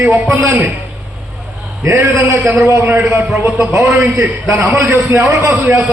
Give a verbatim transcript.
ఈ ఒప్పందాన్ని ఏ విధంగా చంద్రబాబు నాయుడు గారు ప్రభుత్వం గౌరవించి దాన్ని అమలు చేస్తుంది, ఎవరి కోసం చేస్తారు?